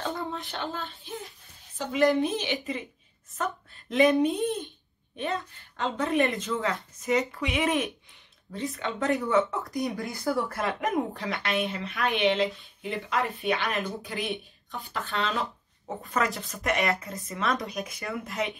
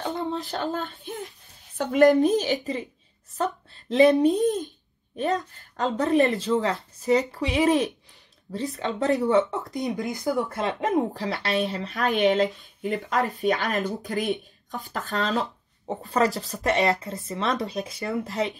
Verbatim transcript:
الله ما شاء الله صب لامي اتري صب لامي يا البرله الجوجا سيكو إيري بريس البرج هو أكتهم بريسدو كلا لنو كمعايه محايا لي اللي بعرف عنا اللي هو كري قفط خانو وكفرج بسطة يا كرسيمات وحيك شيء انتهي